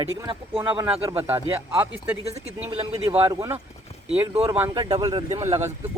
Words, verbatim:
ठीक है, मैंने आपको कोना बनाकर बता दिया। आप इस तरीके से कितनी भी लंबी दीवार को ना एक डोर बांधकर डबल रद्दे में लगा सकते हो।